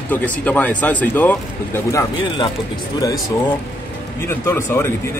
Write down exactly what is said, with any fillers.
Un toquecito más de salsa y todo. Espectacular. Miren la contextura de eso. Miren todos los sabores que tiene.